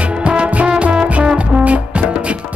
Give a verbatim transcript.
(no speech)